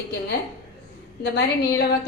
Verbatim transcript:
இந்த மாதிரி நீளவாக்கில்